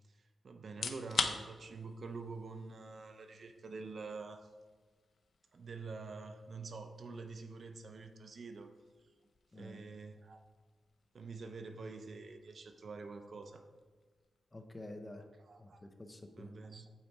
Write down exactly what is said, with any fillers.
Va bene, allora faccio in bocca al lupo con eh, la ricerca del, del, non so, tool di sicurezza per il tuo sito Mm. e fammi sapere poi se riesci a trovare qualcosa. Ok, dai, ok, ti faccio Va sapere. bene.